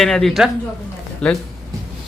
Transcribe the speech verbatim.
అది ఇట్లా లేదు